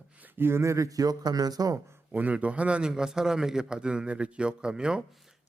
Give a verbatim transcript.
이 은혜를 기억하면서 오늘도 하나님과 사람에게 받은 은혜를 기억하며